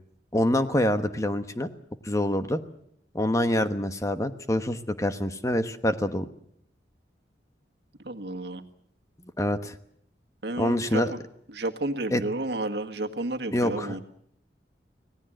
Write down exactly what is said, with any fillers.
Ondan koyardı pilavın içine. Çok güzel olurdu. Ondan yerdim mesela ben. Soya sosu dökersin üstüne ve süper tadı olur. Allah Allah. Evet. Ben Onun onu dışında Japon Japon diye biliyorum et ama hala Japonlar yapıyor yok. abi.